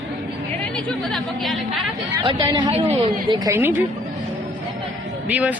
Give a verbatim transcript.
અટાણે સારું દેખાય નહીં દિવસ